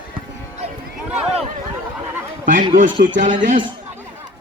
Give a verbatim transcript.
Point goes to challengers.